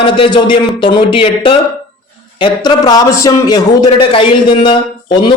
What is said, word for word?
അവസാനത്തെ ചോദ്യം തൊണ്ണൂറ്റി എട്ട്. എത്ര പ്രാവശ്യം യഹൂദരുടെ കയ്യിൽ നിന്ന് ഒന്ന്